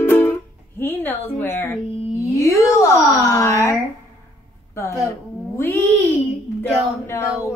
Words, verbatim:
He knows where you are, but we don't know